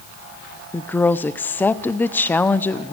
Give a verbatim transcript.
The girls accepted the challenge at